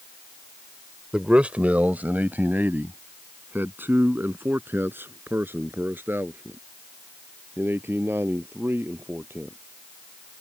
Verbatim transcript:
The grist mills in eighteen eighty had two and four-tenths person per establishment. In eighteen ninety, three and four-tenths.